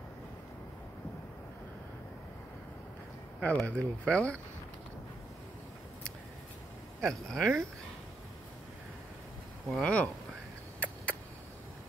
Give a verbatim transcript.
Hello, little fella. Hello. Wow.